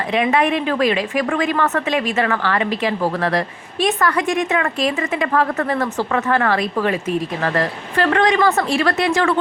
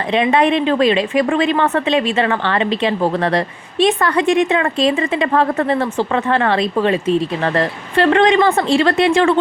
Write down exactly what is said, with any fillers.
രണ്ടായിരം രൂപയുടെ ഫെബ്രുവരി മാസത്തിലെ വിതരണം ആരംഭിക്കാൻ പോകുന്നത്. ഈ സാഹചര്യത്തിലാണ് കേന്ദ്രത്തിന്റെ ഭാഗത്തു നിന്നും സുപ്രധാന അറിയിപ്പുകൾ എത്തിയിരിക്കുന്നത്. ഫെബ്രുവരി മാസം ഇരുപത്തിയഞ്ചോട്